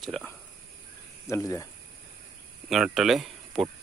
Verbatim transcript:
ചില ഇതുണ്ടല്ലേ ഇങ്ങനെ ഇട്ടാലേ പൊട്ടും.